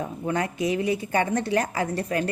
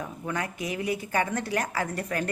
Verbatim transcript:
ഗുണ കേവിലേക്ക് കടന്നിട്ടില്ല, അതിൻ്റെ ഫ്രണ്ട്